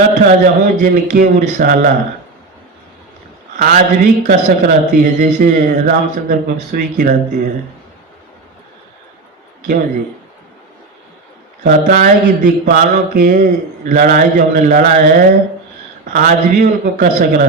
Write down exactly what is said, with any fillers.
जाऊँ जिनके उड़साला आज भी कसक रहती है, जैसे रामचंद्र को सुई की रहती है। क्यों जी? कहता है कि दिक्पालों की लड़ाई जो हमने लड़ा है आज भी उनको कसक रहती है।